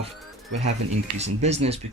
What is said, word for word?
we have an increase in business